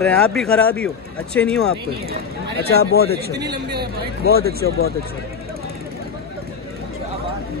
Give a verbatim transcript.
आप भी खराब ही हो, अच्छे नहीं हो आप तो। अच्छा आप बहुत अच्छे, बहुत अच्छे हो, बहुत अच्छे।